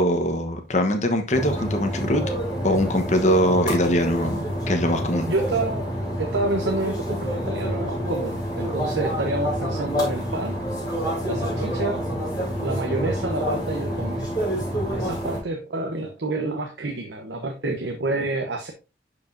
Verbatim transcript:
realmente completo junto con chucrut o un completo italiano, que es lo más común. Yo estaba, estaba pensando en un completo italiano, entonces estaríamos pensando en el pan, la salchicha, la mayonesa, la pasta y el hummus. Esa parte para mí tuviera la más crítica, la parte que puede hacer